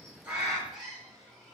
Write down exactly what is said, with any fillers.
(no speech)